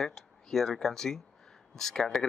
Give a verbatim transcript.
Here you can see this category